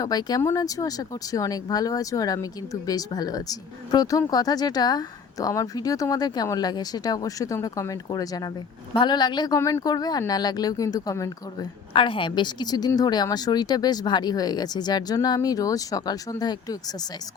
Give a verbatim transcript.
সবাই কেমন আছো? আশা করছি অনেক ভালো আছো, আর আমি কিন্তু বেশ ভালো আছি। প্রথম কথা যেটা, তো আমার ভিডিও তোমাদের কেমন লাগে সেটা অবশ্যই তোমরা কমেন্ট করে জানাবে। ভালো লাগলে কমেন্ট করবে, আর না লাগলেও কিন্তু কমেন্ট করবে। আর হ্যাঁ, বেশ কিছুদিন ধরে আমার শরীরটা বেশ ভারী হয়ে গেছে, যার জন্য আমি রোজ সকাল সন্ধ্যা একটু এক্সারসাইজ